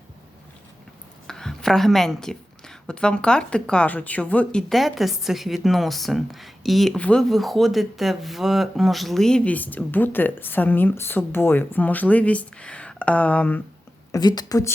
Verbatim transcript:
фрагментів. От вам карти кажуть, що ви йдете з цих відносин, і ви виходите в можливість бути самим собою, в можливість е, відпочити.